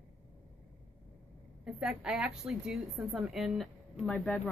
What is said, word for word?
In fact, I actually do, since I'm in my bedroom,